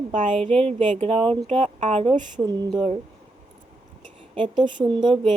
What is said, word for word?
বাইরের ব্যাকগ্রাউন্ডটা আরো সুন্দর। এত সুন্দর